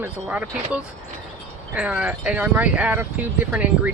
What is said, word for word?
as a lot of people's, uh, and I might add a few different ingredients.